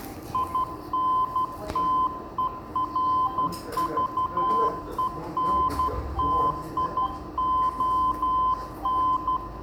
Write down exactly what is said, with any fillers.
(no speech)